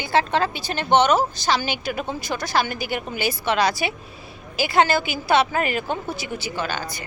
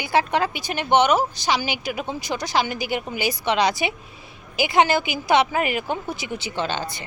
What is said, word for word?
কাট করা, পিছনে বড়, সামনে একটু এরকম ছোট, সামনের দিকে এরকম লেস করা আছে। এখানেও কিন্তু আপনার এরকম কুচি কুচি করা আছে।